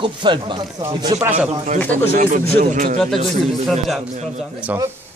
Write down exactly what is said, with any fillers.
Kup Feldman. I przepraszam, do tego, że jestem Żydem, to dlatego jestem sprawdzany. Co?